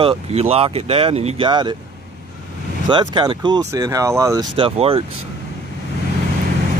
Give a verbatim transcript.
You lock it down and you got it. So that's kind of cool seeing how a lot of this stuff works.